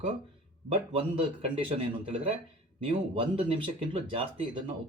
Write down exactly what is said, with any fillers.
but ಒಂದು condition ಏನು ಅಂತ ಹೇಳಿದ್ರೆ, ನೀವು ಒಂದು ನಿಮಿಷಕ್ಕಿಂತಲೂ ಜಾಸ್ತಿ ಇದನ್ನು